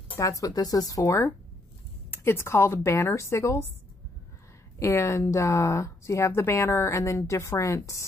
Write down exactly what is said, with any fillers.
that's what this is for. It's called banner sigils. And uh, so you have the banner and then different